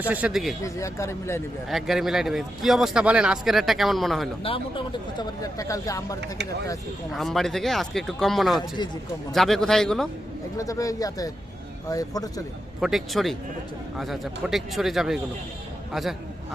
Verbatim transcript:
শেষের দিকে এক গাড়ি মিলাই নেবে এক গাড়ি মিলাই নেবে কি অবস্থা বলেন আজকের রেটটা কেমন মনে হলো না মোটামুটি খোঁচাবাড়ি একটা কালকে আমবাড়ি থেকে একটা আজকে কম আমবাড়ি থেকে আজকে একটু কম মনে হচ্ছে জি জি কম যাবে কোথায় এগুলো এগুলো যাবে ইয়াতে ওই ফটিকছড়ি ফটিকছড়ি আচ্ছা আচ্ছা ফটিকছড়ি যাবে এগুলো আচ্ছা